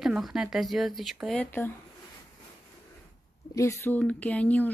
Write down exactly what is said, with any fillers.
Это мохнатая звездочка, это рисунки, они уже